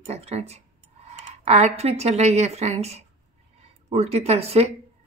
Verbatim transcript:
friends आठवीं चल रही है फ्रेंड्स उल्टी तरह से